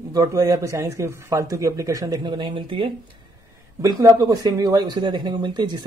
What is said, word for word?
Dot यहाँ पे Chinese की फालतू की एप्लीकेशन देखने को नहीं मिलती है। बिल्कुल आप लोगों को सेम यूआई उसी तरह देखने को मिलती है जिस